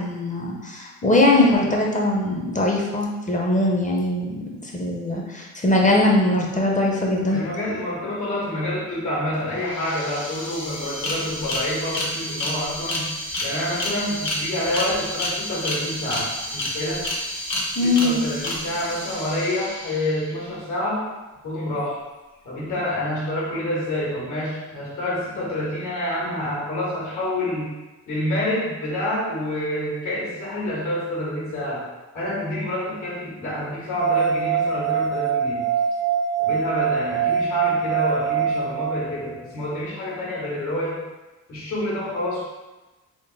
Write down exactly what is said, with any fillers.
ويعني مرتباتها ضعيفة في العموم يعني في ال- في مجالنا المرتبات ضعيفة جدا. المجال مرتبات والله في مجال الطب عامة أي حاجة بقى كله مرتبات بتبقى ضعيفة، فكرة إن هو أصلا يعني أنا مثلا بيجي عليا وقت أشتغل ستة وثلاثين ساعة، متخيلة؟ مم. ستة وثلاثين ساعة مثلا وأريح آه، اتناشر ساعة خدهم راحة. طب أنت أنا هشتغل كل ده إزاي؟ طب ماشي هشتغل ستة وثلاثين، أنا يا عم ه- خلاص هتحول للمالك بتاعك وكائن الساحل اللي هشتغل ستة وثلاثين ساعة. هل هتديني مرتب كافي؟ لا، هديك سبعة آلاف جنيه مثلا ولا ثمانية آلاف جنيه. طب ايه الهبل ده يعني؟ اكيد مش هعمل كده واكيد مش هبقى موافق لكده، بس ما قداميش حاجه تانية غير اللي هو ايه، الشغل ده وخلاص.